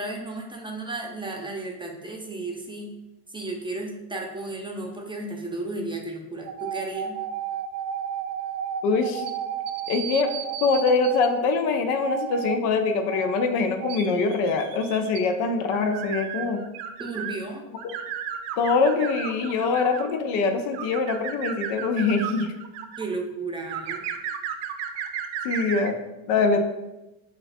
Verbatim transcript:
no me están dando la, la, la libertad de decidir si, si yo quiero estar con él o no porque me está haciendo brujería, qué locura. ¿Tú qué harías? Uy, es que, como te digo, o sea, tú te lo imaginas en una situación hipotética, pero yo me lo imagino con mi novio real. O sea, sería tan raro, sería como... ¿Turbio? Todo lo que viví yo era porque en realidad lo sentía, era porque me hiciste brujería. Qué locura. Sí, ya, dale.